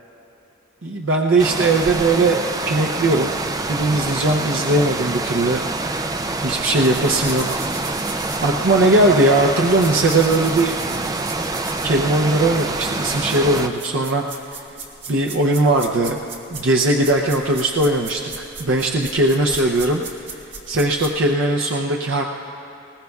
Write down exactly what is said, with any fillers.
Ben de işte evde böyle pinekliyorum. Bugün izleyeceğim, izleyemedim bir türlü. Hiçbir şey yapasım yok. Aklıma ne geldi ya, hatırlıyorum lisede böyle bir kelime oyunları oynadık, işte isim şehir oynadık. Sonra bir oyun vardı, geziye giderken otobüste oynamıştık. Ben işte bir kelime söylüyorum. Sen işte o kelimenin sonundaki harf